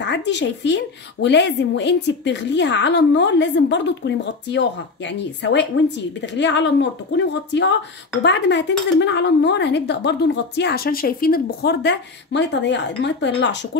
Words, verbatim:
تعدي شايفين. ولازم وانتي بتغليها على النار لازم برضو تكوني مغطياها، يعني سواء وانتي بتغليها على النار تكوني مغطياها، وبعد ما هتنزل من على النار هنبدا برضو نغطيها عشان شايفين البخار ده ما يطلعش.